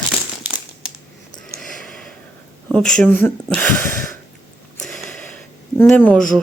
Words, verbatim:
В общем, не можу